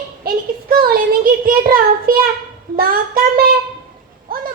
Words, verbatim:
എനിക്ക് സ്കൂളിൽ നിന്ന് കിട്ടിയ ട്രോഫിയാ. നോക്കാമേ. ഒന്ന്